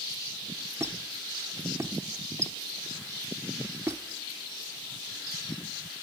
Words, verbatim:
(no speech)